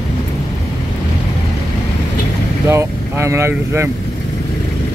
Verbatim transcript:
Nou, I'm like the same.